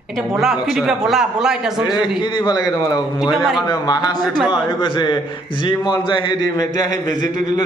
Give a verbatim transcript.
এটা বলা কি দিবা বলা বলা এটা জলদি জলদি কি দিবা লাগে তোমাক মই মানে মাহা সেট হৈ গৈছে জি মন যায় হে দি মেতিয়া হে বেজিটো দিলে